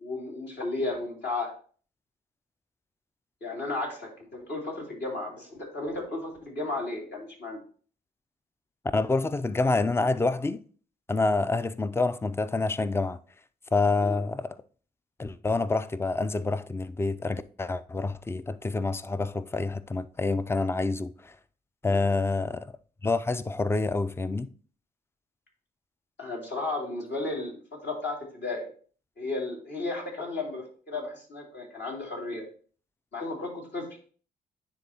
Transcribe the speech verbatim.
ومسليه ممتعه. يعني انا عكسك، انت بتقول فتره الجامعه بس. انت طب انت بتقول فتره الجامعه ليه؟ يعني اشمعنى؟ انا بقول فتره الجامعه لان انا قاعد لوحدي. انا اهلي في منطقه وانا في منطقه تانية عشان الجامعه. ف مم. لو انا براحتي بقى انزل براحتي من البيت، ارجع براحتي، اتفق مع صحابي، اخرج في اي حته مك... اي مكان انا عايزه. مم. آه... لو حاسس بحريه قوي، فاهمني؟ انا بصراحه بالنسبه لي الفتره بتاعت ابتدائي هي ال... هي حتى كمان لما بفتكرها بحس ان انا كان عندي حريه، مع اني المفروض كنت طفل.